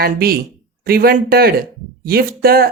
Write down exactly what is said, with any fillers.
can be prevented if the